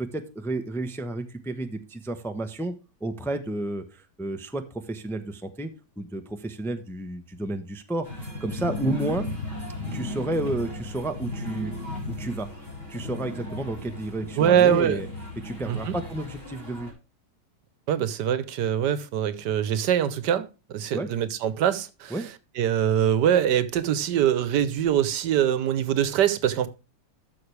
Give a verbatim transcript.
Peut-être ré réussir à récupérer des petites informations auprès de, heu, soit de professionnels de santé ou de professionnels du du domaine du sport. Comme ça, au moins, tu saurais, heu, tu sauras où tu où tu vas. Tu sauras exactement dans quelle direction Ouais, ouais. aller et et tu perdras Mmh mh. pas ton objectif de vue. Ouais, bah, c'est vrai que, ouais, faudrait que j'essaye en tout cas, essayer Ouais. de mettre ça en place Ouais. et heu, ouais et peut-être aussi, heu, réduire aussi, heu, mon niveau de stress parce qu'en